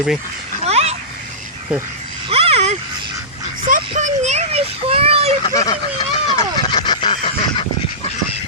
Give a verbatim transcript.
What? Ah! Stop coming near me, squirrel! You're freaking me out!